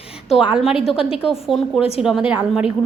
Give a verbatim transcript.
তো আলমারির দোকান থেকেও ফোন করেছিল আমাদের আলমারিগুলো